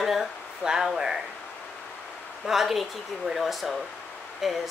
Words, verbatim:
flower. Mahogany tiki wood also is